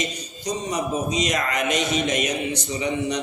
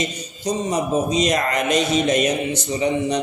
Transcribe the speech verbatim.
ثم بغي عليه لينصرن